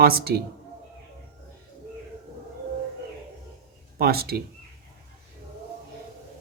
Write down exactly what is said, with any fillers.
পাঁচটি পাঁচটি